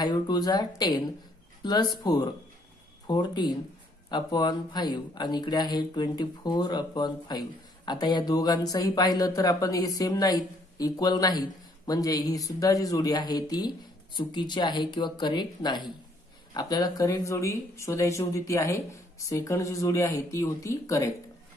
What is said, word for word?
Five to जा ten plus four fourteen upon five आणि इकडे आहे ट्वेंटी फोर अपॉन फाईव्ह. आता या दोघांचंही पाहिलं तर आपण हे सेम नाहीत, इक्वल नाहीत, म्हणजे ही सुद्धा जी जोडी आहे ती चुकीची आहे किंवा करेक्ट नाही. आपल्याला करेक्ट जोडी शोधायची होती ती आहे सेकंड जी जोडी आहे ती होती करेक्ट.